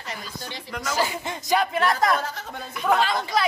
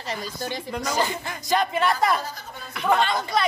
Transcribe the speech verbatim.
Kayak mau istorya sih. Siya, pirata! Turang angklay!